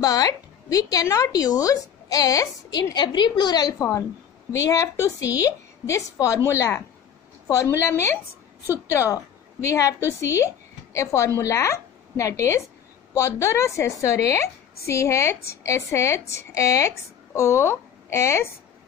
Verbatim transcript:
But we cannot use S in every plural form. We have to see this formula. Formula means sutra. We have to see a formula, that is padara sesare ch, sh, x, o, s,